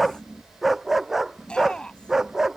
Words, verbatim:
(no speech)